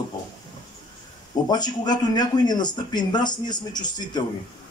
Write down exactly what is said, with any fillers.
по. Обаче, когато някой ни настъпи нас, ние сме чувствителни.